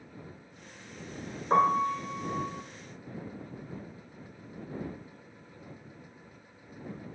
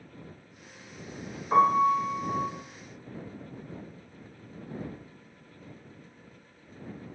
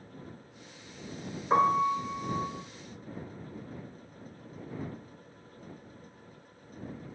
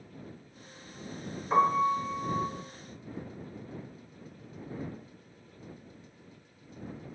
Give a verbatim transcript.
(no speech)